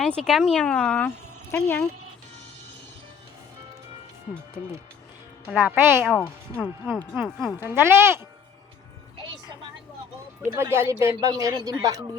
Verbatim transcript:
Ayan si Kamyang, oh. Kamyang. Hmm, tindi. Wala pa eh, oh. Mm, mm, mm, mm. Sandali! Eh, samahan mo ako. Di ba Jolly Bembang, meron din back